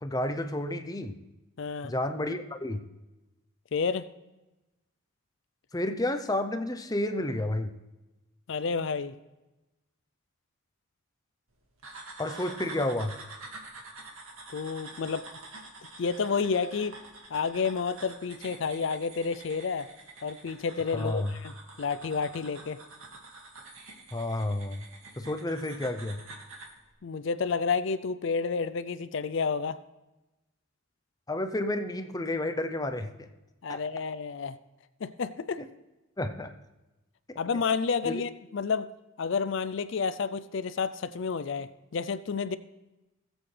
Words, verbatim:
गाड़ी तो छोड़नी थी। हाँ। जान बड़ी है गाड़ी। फिर? फिर क्या, सामने मुझे शेर मिल गया भाई। अरे भाई। और सोच फिर क्या हुआ। तो मतलब ये तो वही है कि आगे मौत और पीछे खाई, आगे तेरे शेर है और पीछे तेरे लोग हाँ हैं लाठी वाठी लेके। हाँ हाँ हाँ। तो सोच मैंने फिर क्या किया। मुझे तो लग रहा है कि तू पेड़ वेड़ पे किसी चढ़ गया होगा। अबे फिर मेरी नींद खुल गई भाई डर के मारे। अरे अबे मान ले अगर ये फिर मतलब अगर मान ले कि ऐसा कुछ तेरे साथ सच में हो जाए, जैसे तूने देख